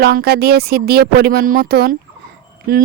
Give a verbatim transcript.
লঙ্কা দিয়েছি, দিয়ে পরিমাণ মতন